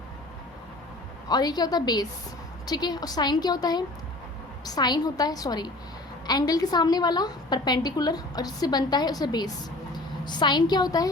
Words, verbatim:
और ये क्या होता है, बेस, ठीक है। और साइन क्या होता है, साइन होता है सॉरी एंगल के सामने वाला परपेंडिकुलर और जिससे बनता है उसे बेस। साइन क्या होता है,